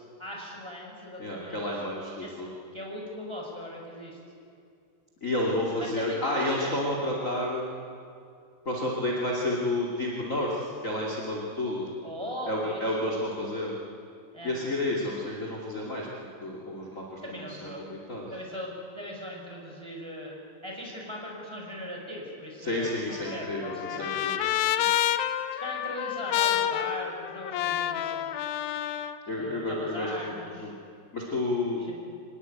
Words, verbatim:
Ashland da Yeah, que é lá em Turquia, baixo do esse, sul. que é o último negócio agora que existe. E eles vão Mas é fazer. Ah, e eles estão a tratar. O próximo update vai ser do Deep North, que é lá em cima de tudo. É Oh, o, é o que fixe. eles estão a fazer. E a É. seguir é isso, eu não sei o que eles vão fazer mais, porque os mapas Também também não são sei. limitados. Devem só, devem só introduzir. eh, É fixe os mapas porque são generativos, por isso. Sim, sim, isso é é. incrível, isso é incrível. Se calhar introduzir novos barcos, novas coisas assim. Eu, eu, eu, eu Novas imagino. armas. Mas tu,